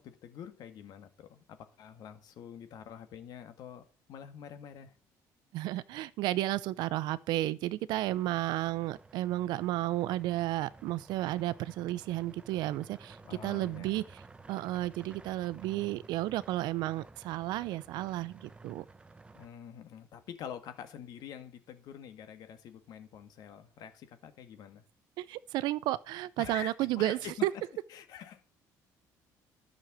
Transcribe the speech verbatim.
Waktu ditegur kayak gimana tuh? Apakah langsung ditaruh HP-nya atau malah marah-marah? Nggak, dia langsung taruh HP. Jadi kita emang emang nggak mau ada maksudnya ada perselisihan gitu ya, maksudnya kita Oh, lebih heeh, jadi kita lebih, ya udah kalau emang salah, ya salah gitu. mmm, mhm. Tapi kalau Kakak sendiri yang ditegur nih gara-gara sibuk main ponsel, reaksi Kakak kayak gimana? Sering kok, pasangan aku juga Wah, gimana nih?